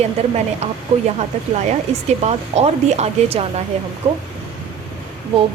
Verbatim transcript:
अंदर मैंने आपको यहाँ तक लाया, इसके बाद और भी आगे जाना है हमको। वो